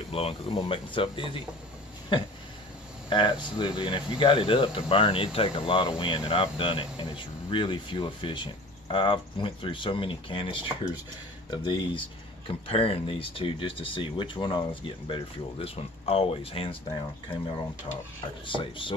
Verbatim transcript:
blowing because I'm gonna make myself dizzy. Absolutely. And if you got it up to burn, it'd take a lot of wind, and I've done it, and it's really fuel efficient. I've went through so many canisters of these, comparing these two just to see which one I was getting better fuel. This one always, hands down, came out on top. I could save so